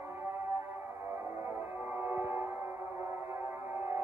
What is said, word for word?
(no speech)